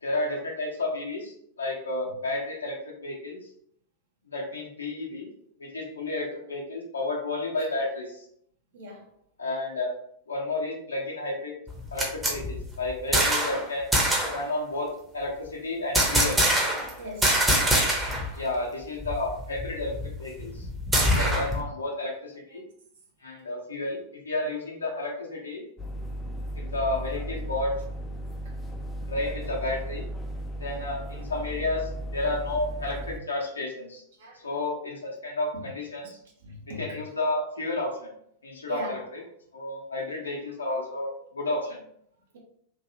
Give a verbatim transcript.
There are different types of E Vs like uh, battery electric vehicles, that means B E V, which is fully electric vehicles powered only by batteries. Yeah. And uh, one more is plug-in hybrid electric vehicles, like vehicles that can run on both electricity and fuel. Yes. Yeah, this is the hybrid electric vehicles that run on both electricity and uh, fuel. If you are using the electricity, if the vehicle got drained with the battery, then uh, in some areas there are no electric charge stations. So in such kind of conditions, we can use the fuel option instead yeah. of electric. So hybrid vehicles are also good option.